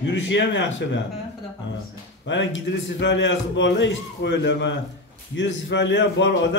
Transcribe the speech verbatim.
Yurishi ham yaxshilar. Xudo xolisi. Mana Gidrotsefaliya borlar eshitib qo'yinglar. Mana Gidrotsefaliya bor odam